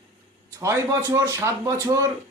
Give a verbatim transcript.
ছয় বছর সাত বছর